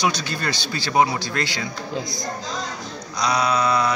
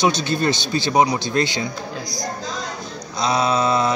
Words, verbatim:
To give you a speech about motivation. Yes. Uh,